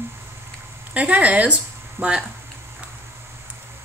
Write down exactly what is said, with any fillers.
It kind of is, but